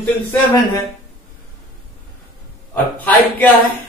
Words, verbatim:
seven है और five क्या है,